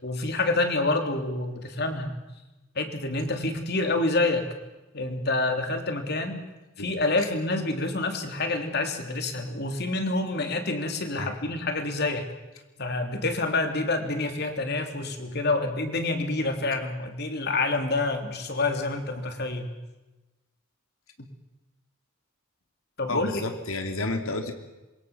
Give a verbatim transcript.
وفي حاجة تانية برضو بتفهمها، حتة إن أنت في كتير قوي زيك. أنت دخلت مكان في آلاف الناس بيدرسوا نفس الحاجة اللي أنت عايز تدرسها، وفي منهم مئات الناس اللي حابين الحاجة دي زيك. فبتفهم بقى قد إيه بقى الدنيا فيها تنافس وكده، وقد إيه الدنيا كبيرة فعلا، وقد إيه العالم ده مش صغير زي ما أنت متخيل. طب اه بقول لك، بالظبط، يعني زي ما انت قلت.